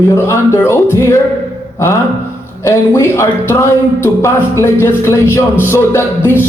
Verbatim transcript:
You're under oath here, huh? And we are trying to pass legislation so that this